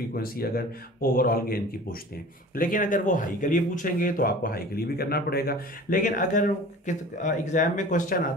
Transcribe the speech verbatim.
Frequency अगर overall gain की पूछते हैं। लेकिन अगर वो हाई के लिए पूछेंगे तो आपको हाई के लिए भी करना पड़ेगा। लेकिन अगर एग्जाम में क्वेश्चन आता